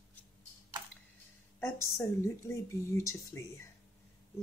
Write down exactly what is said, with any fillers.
absolutely beautifully.